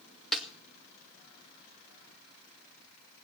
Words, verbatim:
(no speech)